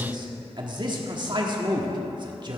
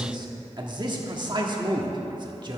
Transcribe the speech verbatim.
And this precise moment, the